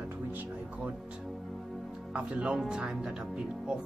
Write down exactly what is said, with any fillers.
which I got after a long time that I've been off